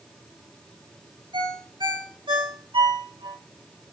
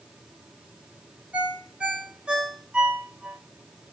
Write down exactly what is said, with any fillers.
(no speech)